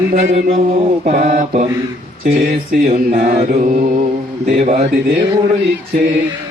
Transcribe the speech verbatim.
అందరూ పాపం చేసి ఉన్నారు, దేవాది దేవుడు ఇచ్చే